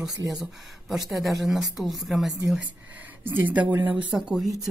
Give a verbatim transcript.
слезу, потому что я даже на стул взгромоздилась. Здесь довольно высоко, видите?